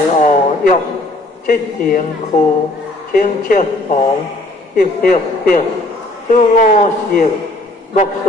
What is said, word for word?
我用七情苦清澈红一翕翕，诸我食木素